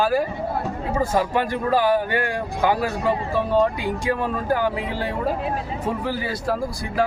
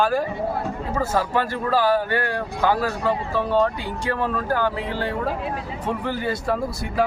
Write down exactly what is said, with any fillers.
అదే ఇప్పుడు సర్పంచ్ కూడా అదే కాంగ్రెస్ ప్రభుత్వం కాబట్టి ఇంకేమన్నా ఉంటే ఆ మిగిలినవి కూడా ఫుల్ఫిల్ చేసేందుకు సిద్ధంగా